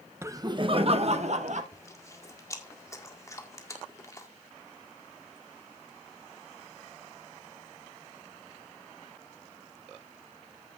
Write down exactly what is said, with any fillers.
(no speech)